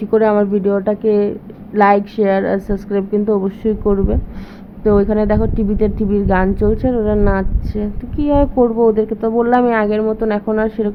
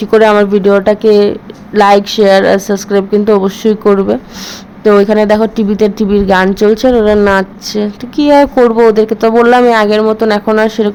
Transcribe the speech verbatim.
করে আমার ভিডিওটাকে লাইক শেয়ার আর সাবস্ক্রাইব কিন্তু অবশ্যই করবে। তো এখানে দেখো টিভিতে টিভির গান চলছে, ওরা নাচছে। তো কী আর করবো, ওদেরকে তো বললাম আগের মতন এখন আর সেরকম